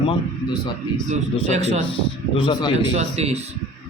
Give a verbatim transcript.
दो सौ तीस दो सौ तीस दो सौ तीस